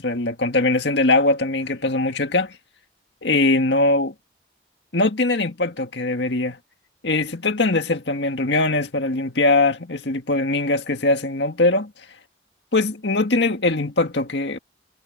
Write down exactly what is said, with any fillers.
la contaminación del agua también que pasa mucho acá, eh, no, no tiene el impacto que debería. Eh, se tratan de hacer también reuniones para limpiar este tipo de mingas que se hacen, ¿no? Pero pues no tiene el impacto